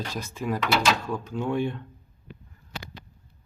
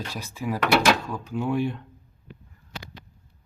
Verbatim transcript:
Частина під вихлопною.